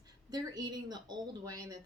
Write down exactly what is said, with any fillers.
They're eating the old way that